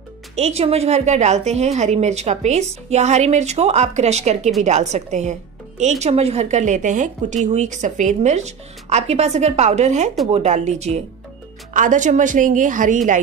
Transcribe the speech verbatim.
एक चम्मच भरकर डालते हैं हरी मिर्च का पेस्ट, या हरी मिर्च को आप क्रश करके भी डाल सकते हैं। एक चम्मच भरकर लेते हैं कुटी हुई सफेद मिर्च, आपके पास अगर पाउडर है तो वो डाल लीजिए। आधा चम्मच लेंगे हरी इलायची